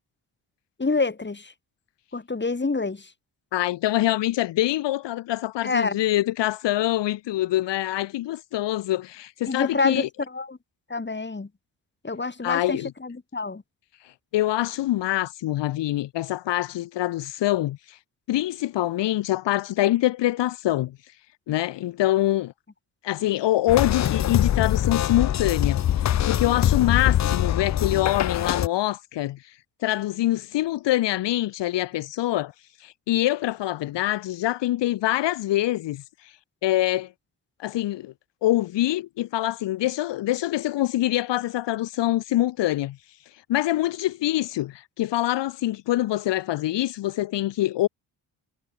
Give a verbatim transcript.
Em letras, português e inglês. Ah, então realmente é bem voltado pra essa parte É. de educação e tudo, né. Ai, que gostoso. Você E de sabe que tradução também. Eu gosto bastante de Ai tradução. Eu acho o máximo, Ravine, essa parte de tradução, principalmente a parte da interpretação, né. Então, assim, ou ou de e de tradução simultânea, porque eu acho o máximo ver aquele homem lá no Oscar, traduzindo simultaneamente ali a pessoa, e eu pra falar a verdade, já tentei várias vezes, eh, assim, ouvir e falar assim: "Deixa eu deixa eu ver se eu conseguiria fazer essa tradução simultânea". Mas é muito difícil, porque falaram assim que quando você vai fazer isso, você tem que ou